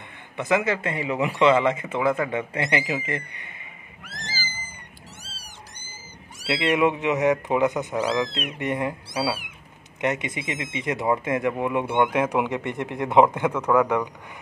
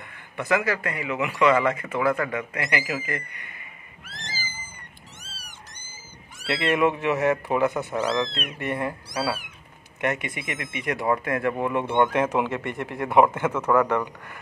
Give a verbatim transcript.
पसंद करते हैं इन लोगों को, हालांकि थोड़ा सा डरते हैं क्योंकि क्योंकि ये लोग जो है थोड़ा सा शरारती भी हैं, है ना। क्या है, किसी के भी पीछे दौड़ते हैं, जब वो लोग दौड़ते हैं तो उनके पीछे पीछे दौड़ते हैं तो थोड़ा डर